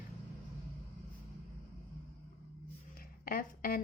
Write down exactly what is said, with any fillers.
F N